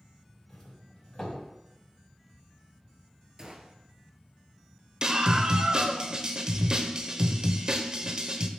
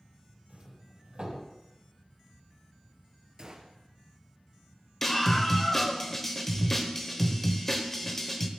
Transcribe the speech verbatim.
(no speech)